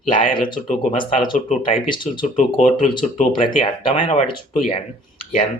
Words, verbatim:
లాయర్ల చుట్టూ, గుమస్తాల చుట్టూ, టైపిస్టుల చుట్టూ, కోర్టుల చుట్టూ, ప్రతి అడ్డమైన వాడి చుట్టూ ఎన్ ఎంత